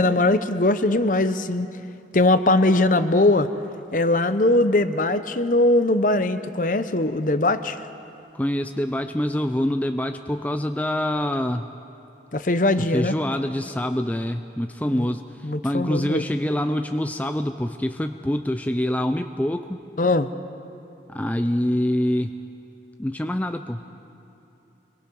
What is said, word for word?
namorada que gosta demais, assim. Tem uma parmegiana boa, é lá no Debate no, no Bahrein. Tu conhece o, o Debate? Conheço o Debate, mas eu vou no Debate por causa da... Da feijoadinha, da feijoada, né? De sábado, é. Muito famoso. Muito mas, famoso. Inclusive, eu cheguei lá no último sábado, pô. Fiquei, foi puto. Eu cheguei lá uma e pouco. Ah. Aí... Não tinha mais nada, pô.